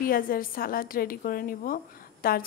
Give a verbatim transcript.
পেঁয়াজের সালাদ রেডি করে নিব। তার